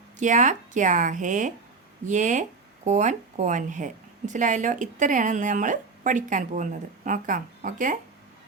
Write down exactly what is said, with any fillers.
ക്യാ ക്യാ ഹേ, യേ കോൻ കോൻ ഹേ. മനസ്സിലായല്ലോ? ഇത്രയാണ് ഇന്ന് നമ്മൾ പഠിക്കാൻ പോകുന്നത്. നോക്കാം. ഓക്കെ.